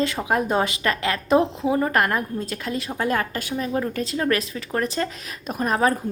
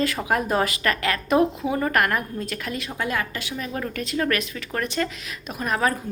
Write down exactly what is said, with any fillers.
সকাল দশটা, এতক্ষণও টানা ঘুমিয়েছে। খালি সকালে আটটার সময় একবার উঠেছিল, ব্রেস্টফিড করেছে, তখন আবার ঘুমিয়ে